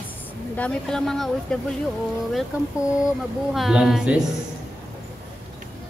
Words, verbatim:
Ang dami palang mga O F W. Oh. Welcome po. Mabuhay. Lances.